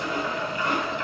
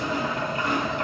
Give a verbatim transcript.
(no speech)